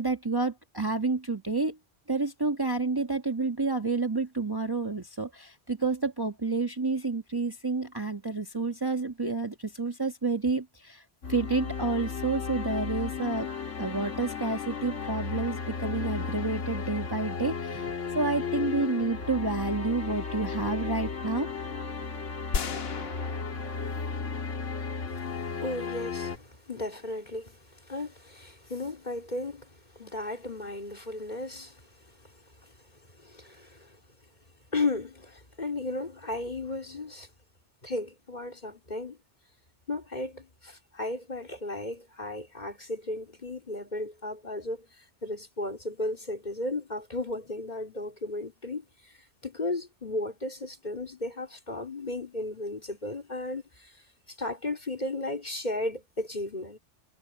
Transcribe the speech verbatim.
that you are having today, there is no guarantee that it will be available tomorrow also, because the population is increasing and the resources uh, resources very finite also. So there is a, a water scarcity problems becoming aggravated day by day. So I think we need to value what you have right now. Oh, yes, definitely. And you know, I think that mindfulness, and you know, I was just thinking about something. No, it, I felt like I accidentally leveled up as a responsible citizen after watching that documentary, because water systems, they have stopped being invincible and started feeling like shared achievement.